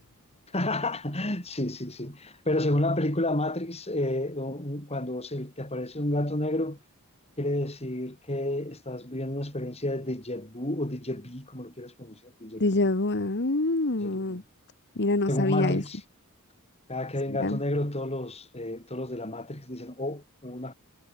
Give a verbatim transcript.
Sí, sí, sí. Pero según la película Matrix, eh, un- cuando se te aparece un gato negro, quiere decir que estás viviendo una experiencia de déjà vu o déjà vu, como lo quieras pronunciar, déjà vu, Déjà vu. déjà vu. Ah, mira, no Según sabía eso. Matrix, cada que hay un gato ¿Será? negro, todos los, eh, todos los de la Matrix dicen, oh, hubo una